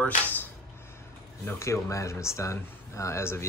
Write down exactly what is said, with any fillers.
course, no cable management's done uh, as of yet.